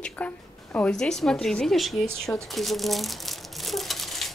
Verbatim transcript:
О, здесь, смотри, видишь, есть щетки зубные.